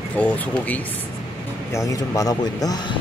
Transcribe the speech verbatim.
오, 소고기 양이 좀 많아 보인다.